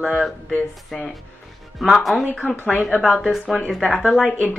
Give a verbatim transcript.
love this scent. My only complaint about this one is that I feel like it